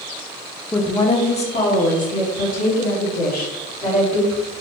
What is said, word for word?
with one of his followers, he had partaken of the dish that had been